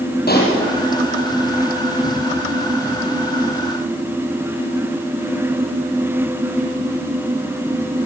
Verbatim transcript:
(no speech)